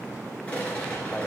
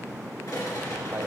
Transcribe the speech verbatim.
(no speech)